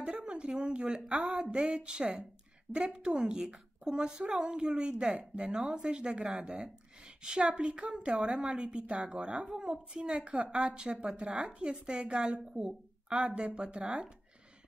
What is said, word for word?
Încadrăm în triunghiul A D C dreptunghic cu măsura unghiului D de nouăzeci de grade și aplicăm teorema lui Pitagora, vom obține că A C pătrat este egal cu A D pătrat